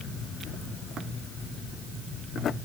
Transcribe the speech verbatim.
(no speech)